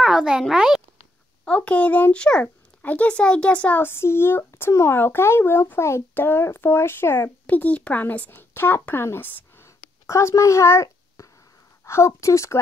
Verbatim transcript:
tomorrow then, right? Okay then, sure. I guess I guess I'll see you tomorrow, okay? We'll play dirt for sure. Piggy promise. Cat promise. Cross my heart. Hope to scratch.